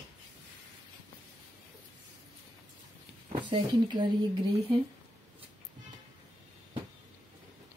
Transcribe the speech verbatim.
Second colour ये grey है।